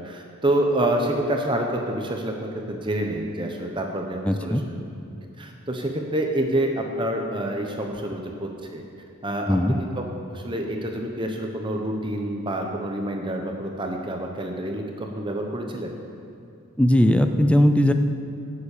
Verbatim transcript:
তো আ সেক্ষেত্রে আসলে আরেকটা একটা বিষয় আসলে আপনার ক্ষেত্রে জেনে নিই যে আসলে তারপর আপনি একটা আচ্ছা। সলিউশন তো সেক্ষেত্রে এই যে আপনার আ এই সমস্যাগুলো যে হচ্ছে, আ হুম। আপনি কি কখনো আসলে এটার জন্য কি আসলে কোন রুটিন বা কোন রিমাইন্ডার বা কোন তালিকা বা ক্যালেন্ডার এগুলো কি কখনো ব্যবহার করেছিলেন? জি, আপনি যেমনটি জা